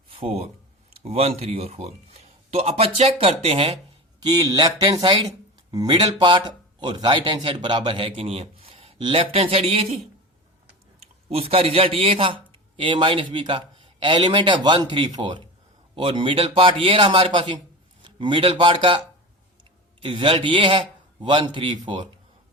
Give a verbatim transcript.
Four, one, three और four. तो अपन check करते हैं कि left hand side, middle part और राइट हैंड साइड बराबर है कि नहीं है। लेफ्ट हैंड साइड ये थी, उसका रिजल्ट ये था ए माइनस बी का, एलिमेंट है वन, थ्री, फोर, और मिडल पार्ट ये रहा हमारे पास, ही मिडल पार्ट का रिजल्ट ये है वन, थ्री, फोर,